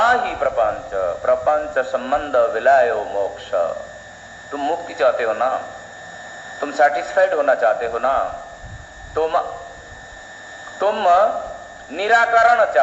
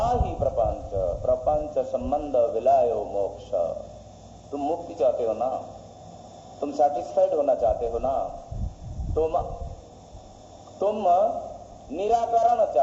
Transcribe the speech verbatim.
ही प्रपंच प्रपंच संबंध विलायो मोक्ष। तुम मुक्ति चाहते हो ना, तुम सैटिस्फाइड होना चाहते हो ना, तुम तुम निराकरण चाहते